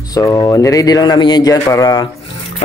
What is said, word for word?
So, niready lang namin yan dyan para